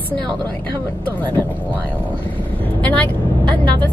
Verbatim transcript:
Now that I haven't done it in a while. And like another